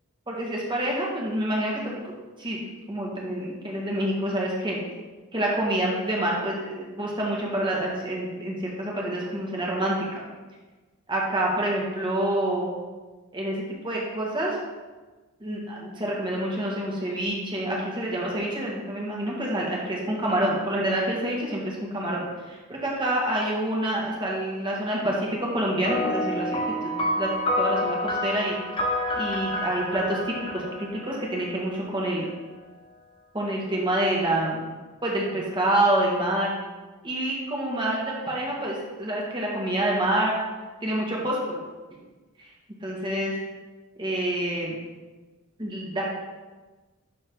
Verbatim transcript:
Porque si es pareja, pues me imagino que te- sí, como también que eres de México, sabes que, que la comida de mar pues gusta mucho para las, en, en ciertas ocasiones como cena romántica. Acá, por ejemplo, en ese tipo de cosas mm, se recomienda mucho, no sé, un ceviche. Aquí se le llama ceviche, me imagino, pues al, al que es con camarón. Por lo general, aquí el ceviche siempre es con camarón. Porque acá hay una, está la zona del Pacífico colombiano, por decirlo así, que es la- toda la zona costera y, y hay platos típicos, típicos que tienen que ver mucho con el, con el tema de la, pues del pescado, del mar. Y como más de pareja, pues tú sabes que la comida de mar tiene mucho fósforo. Entonces, eh, da-